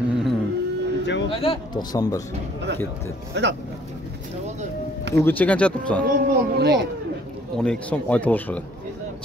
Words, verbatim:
to'qson bir ketdi. O'g'itcha qancha turibsan? o'n ikki so'm ayta boshqa.